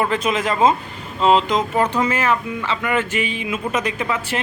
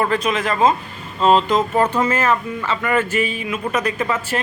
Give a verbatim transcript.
পর্বে চলে যাব। তো প্রথমে আপনারা যেই নুপুরটা দেখতে পাচ্ছেন